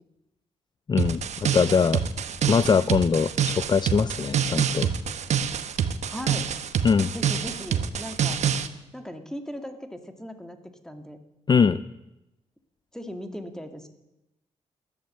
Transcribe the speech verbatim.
うん。またじゃあ、まずは今度紹介しますね、ちはい。ゃんと。ぜひぜひ、なんか、なんかね、聞いてるだけで切なくなってきたんで、うん。うん。ぜひ見てみたいです。